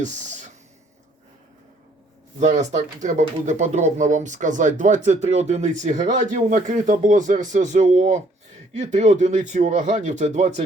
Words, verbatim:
Зараз так треба буде подробно вам сказати. двадцять три одиниці градів накрита було з РСЗО. І три одиниці ураганів, це двадцять